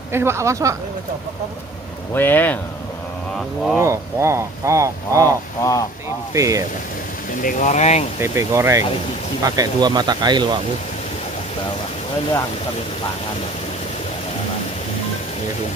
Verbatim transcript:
Eh Pak, awas Pak. Weh. Oh, kok, kok, kok, kok. Tempe ya Pak. Tempe goreng. Tempe goreng. Pakai dua mata kail Pak Bu. Atas bawah. Oh, ini angkat di tangan. Ini